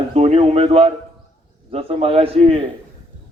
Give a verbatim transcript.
दोन्ही उमेदवार जसं मगाशी